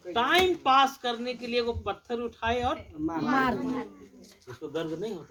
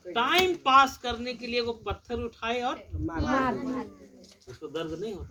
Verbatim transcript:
Time pass करने के लिए वो पत्थर उठाए और मार, उसको दर्द नहीं होता।